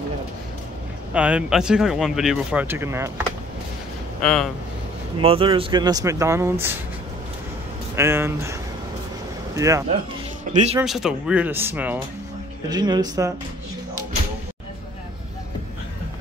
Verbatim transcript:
I, I took like one video before I took a nap. Um, Mother is getting us McDonald's. And yeah. No. These rooms have the weirdest smell. Did you notice that?